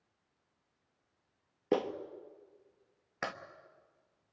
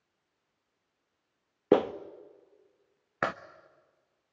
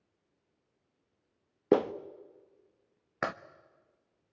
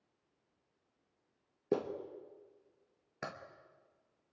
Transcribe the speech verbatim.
(no speech)